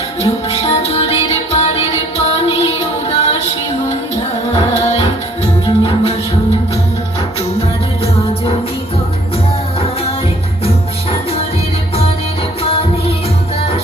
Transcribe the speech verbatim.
রূপসাগরের পারের পানে উদাসী সন্ধ্যায় পূর্ণিমা সন্ধ্যা তোমার রজনীগন্ধা।